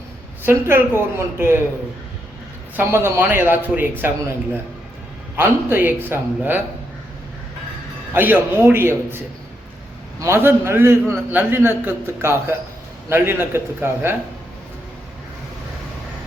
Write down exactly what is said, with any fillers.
central government சம்மந்தமான ஏதாச்சும் ஒரு எக்ஸாம்னு இல்லை, அந்த எக்ஸாமில் ஐயா மோடியை வச்சு மத நல்லிண நல்லிணக்கத்துக்காக நல்லிணக்கத்துக்காக